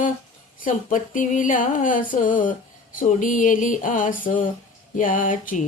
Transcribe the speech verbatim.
संपत्ती विलास सोडियेली आस याची